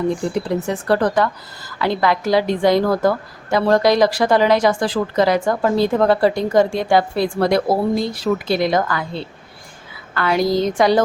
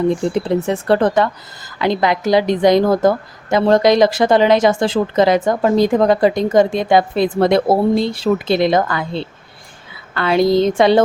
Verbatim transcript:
सांगितली होती princess cut होता आणि बॅकला डिझाईन होतं, त्यामुळे काही लक्षात आलं नाही जास्त शूट करायचं. पण मी इथे बघा कटिंग करते, त्या फेजमध्ये ओमनी शूट केलेलं आहे आणि चाललं